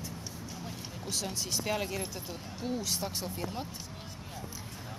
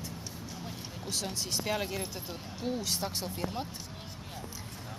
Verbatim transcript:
kus on siis peale kirjutatud kuus taksofirmat.